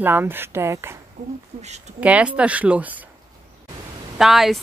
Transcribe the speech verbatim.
Lammsteig. Geisterschloss. Da ist